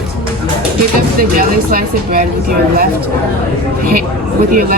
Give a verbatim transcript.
Pick up the jelly slice of bread with your left, with your left